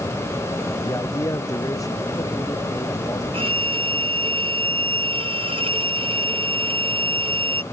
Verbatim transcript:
The idea of duration could be defined as